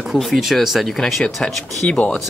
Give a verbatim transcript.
The cool feature is that you can actually attach keyboards